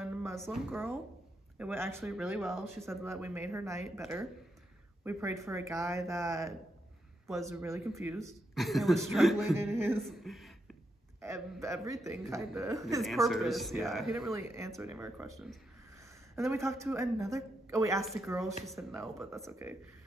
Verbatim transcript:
Muslim girl. It went actually really well. She said that we made her night better. We prayed for a guy that was really confused and was struggling in his everything, kind of. His answers, purpose. Yeah. yeah, he didn't really answer any of our questions. And then we talked to another, oh, we asked a girl. She said no, but that's okay.